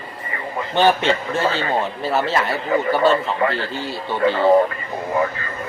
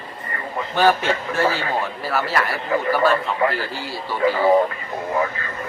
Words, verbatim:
เมื่อปิดด้วยรีโมทเราไม่อยากให้พูดก็เบิ้ลสองทีที่ตัว B